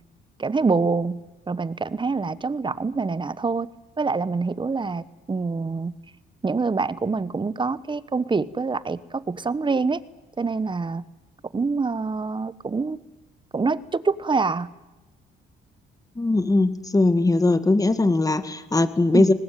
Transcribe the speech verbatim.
Cảm thấy buồn, rồi mình cảm thấy là trống rỗng và này nọ thôi. Với lại là mình hiểu là, ừm, những người bạn của mình cũng có cái công việc với lại có cuộc sống riêng ấy, cho nên là cũng, ơ, cũng cũng nói chút chút thôi à. Ừm, ừm, rồi, mình hiểu rồi. Có nghĩa rằng là, à, ừm, bây Ừm. giờ